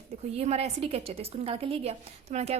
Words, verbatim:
देखो ये हमारा एसिडिक एच है तो इसको निकाल के ले गया, तो हमारा क्या